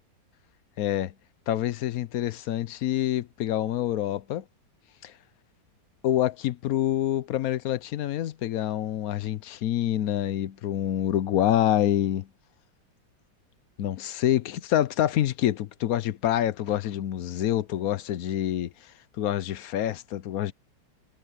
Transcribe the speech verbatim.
É, talvez seja interessante pegar uma Europa ou aqui pro, pra América Latina mesmo, pegar um Argentina e para um Uruguai. Não sei. O que que tu tá, tu tá afim de quê? Tu, tu gosta de praia, tu gosta de museu, tu gosta de, tu gosta de festa, tu gosta de...